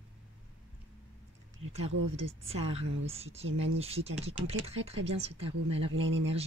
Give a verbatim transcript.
Le tarot of de Tsar hein, aussi, qui est magnifique, hein, qui complète très très bien ce tarot, mais alors il a une énergie